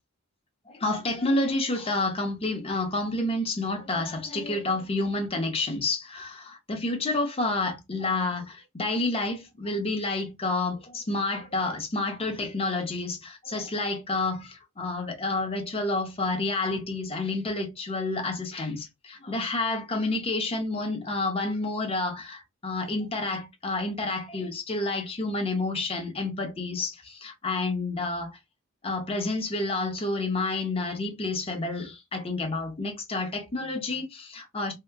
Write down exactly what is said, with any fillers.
of technology should uh, complete, uh, complements, not uh, substitute of human connections. The future of uh, la- daily life will be like uh, smart uh, smarter technologies such like uh, uh, uh, virtual of uh, realities and intellectual assistants. They have communication one uh, one more uh, uh, interact uh, interactive still like human emotion empathies and uh, uh, presence will also remain uh, replaceable. I think about next uh, technology uh,